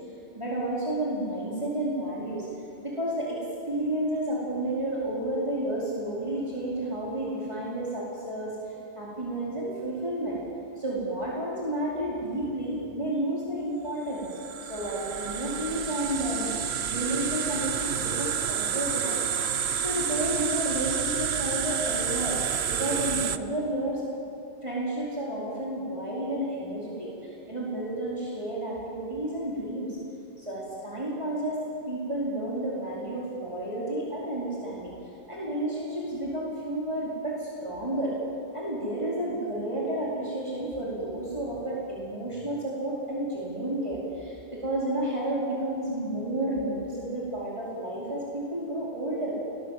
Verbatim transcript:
but also the mindset and values, because the experiences accumulated over the years slowly change how we define the success, happiness, and fulfillment. So, what once mattered deeply may lose the importance. So, like movies and uh, religious identity become temporary. So, there is a relationships also evolve because in younger years, friendships are often wild and energetic, you know, built on shared activities and dreams. So, as time passes, people learn the value of loyalty and understanding, and relationships become fewer but stronger. And there is a greater appreciation for those who offer emotional support and genuine care, because you know health becomes more noticeable part of life as people grow older.